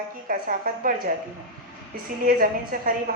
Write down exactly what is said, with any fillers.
की कसाफत बढ़ जाती है, इसीलिए ज़मीन से करीब